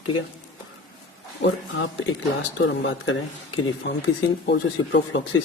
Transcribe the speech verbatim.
ठीक है। और आप एक लास्ट और हम बात करें कि रिफाम्पिसिन और जो सिप्रोफ्लॉक्सिसिन